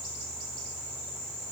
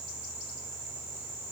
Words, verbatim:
(no speech)